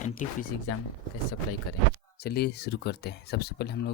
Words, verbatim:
NTPC exam कैसे apply करें, चलिए शुरू करते हैं। सबसे पहले हम लोग